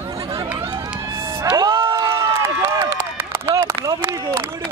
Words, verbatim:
Oh, lovely goal.